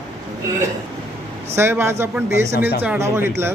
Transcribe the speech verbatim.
साहेब, आज आपण बी S N एलचा आढावा घेतला.